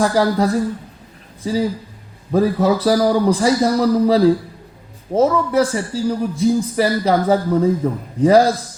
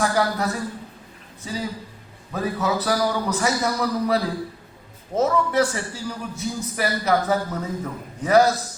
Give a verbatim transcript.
사강 타진 sini beri khoroksan or musai thangman nungmani oro be setti nugu jeans pant ganjak manai dong yes